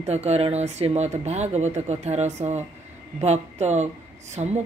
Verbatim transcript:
अंतकरण श्रीमद् भागवत कथार सह भक्त सम्मुख